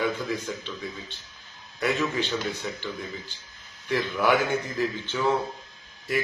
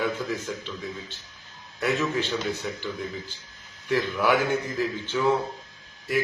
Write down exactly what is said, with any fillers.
health ਦੇ sector ਦੇ ਵਿੱਚ, ਐਜੂਕੇਸ਼ਨ ਦੇ ਸੈਕਟਰ ਦੇ ਵਿੱਚ ਤੇ ਰਾਜਨੀਤੀ ਦੇ ਵਿੱਚੋਂ